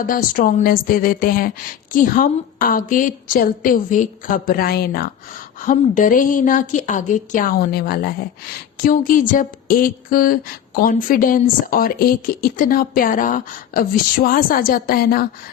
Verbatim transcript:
ज़्यादा स्ट्रॉन्गनेस दे देते हैं कि हम आगे चलते हुए घबराएं ना, हम डरे ही ना कि आगे क्या होने वाला है। क्योंकि जब एक कॉन्फिडेंस और एक इतना प्यारा विश्वास आ जाता है ना